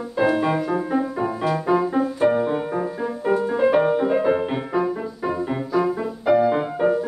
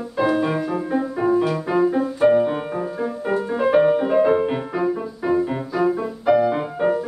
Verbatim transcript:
(no speech)